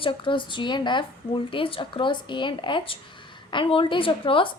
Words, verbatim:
across G and F, voltage across A and H, and voltage across